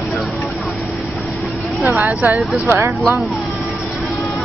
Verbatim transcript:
De wedstrijd is wel erg lang.